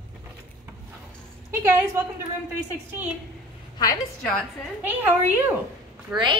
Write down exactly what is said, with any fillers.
Hey guys, welcome to room three sixteen. Hi, Miss Johnson. Hey, how are you? Great.